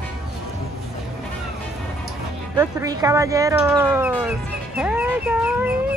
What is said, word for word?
The Three Caballeros. Hey guys.